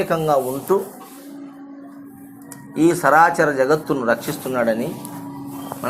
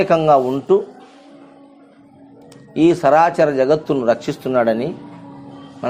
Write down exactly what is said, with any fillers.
ప్రత్యేకంగా ఉంటూ ఈ సరాచర జగత్తును రక్షిస్తున్నాడని